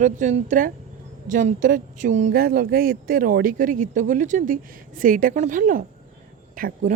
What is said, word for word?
ଯନ୍ତ୍ରା ଯନ୍ତ୍ର ଚୁଙ୍ଗା ଲଗାଇ ଏତେ ରଡ଼ି କରି ଗୀତ ବୋଲୁଛନ୍ତି, ସେଇଟା କ'ଣ ଭଲ? ଠାକୁର